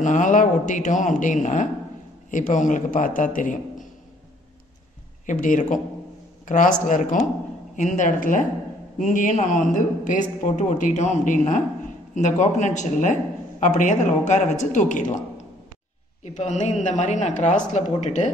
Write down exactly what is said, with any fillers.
நாலாக ஒட்டிட்டோம் அப்படின்னா இப்போ உங்களுக்கு பார்த்தா தெரியும், இப்படி இருக்கும், கிராஸில் இருக்கும். இந்த இடத்துல இங்கேயும் நம்ம வந்து பேஸ்ட் போட்டு ஒட்டிட்டோம் அப்படின்னா இந்த கோகனட் ஷெல்லை அப்படியே அதில் உட்கார வச்சு தூக்கிடலாம். இப்போ வந்து இந்த மாதிரி நான் கிராஸில் போட்டுட்டு